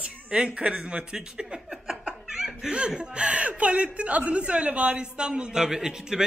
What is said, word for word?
En karizmatik. Paletin adını söyle bari İstanbul'da. Tabii Ekitli Bey.